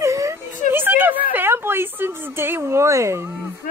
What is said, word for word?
He's like a fanboy since day one.